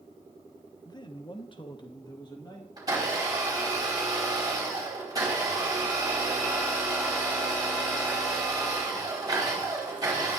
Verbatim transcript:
Then one told him there was a night.